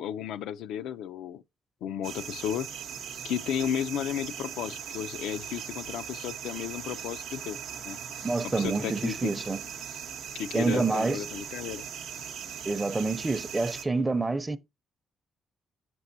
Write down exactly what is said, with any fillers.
alguma brasileira ou uma outra pessoa que tem o mesmo elemento de propósito, porque é difícil encontrar uma pessoa que tem o mesmo propósito que o teu, né? Nossa, tá muito que difícil, né? Que queira, ainda mais... Exatamente isso. Eu acho que ainda mais em